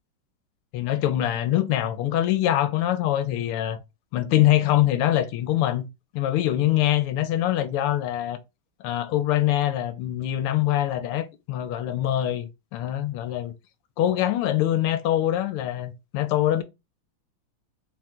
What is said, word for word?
Thì nói chung là nước nào cũng có lý do của nó thôi, thì ờ, mình tin hay không thì đó là chuyện của mình. Nhưng mà ví dụ như Nga thì nó sẽ nói là do là ờ, Ukraine là nhiều năm qua là đã mà gọi là mời, ờ, gọi là cố gắng là đưa NATO, đó là NATO đó